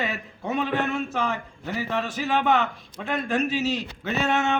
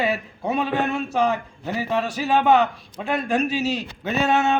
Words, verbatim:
કોમલબેન વંચાય, ધનેતા રસીલાબા પટેલ ધનજીની ગજેરાના